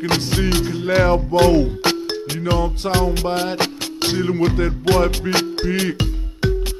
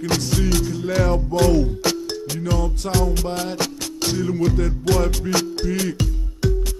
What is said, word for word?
in the scene collabo. You know what I'm talking about? Chillin' with that boy Big Pig.